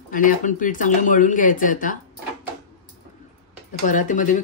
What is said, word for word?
आणि आपण पीठ चांगलं मळून घ्यायचं आहे आता. परातीमध्ये मी